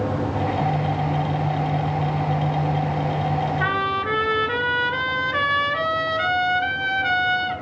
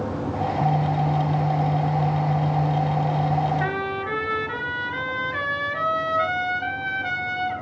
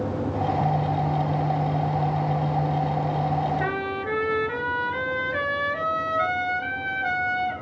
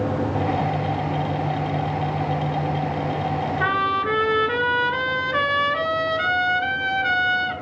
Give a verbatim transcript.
(no speech)